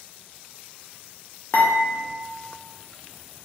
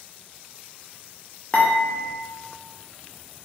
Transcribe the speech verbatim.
(no speech)